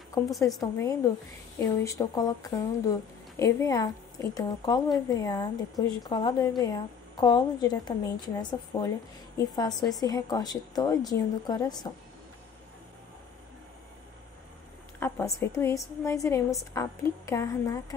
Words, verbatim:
Como vocês estão vendo, eu estou colocando E V A. Então, eu colo o E V A, depois de colar o E V A, colo diretamente nessa folha e faço esse recorte todinho do coração. Após feito isso, nós iremos aplicar na